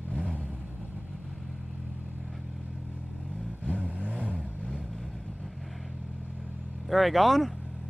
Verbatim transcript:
There you going?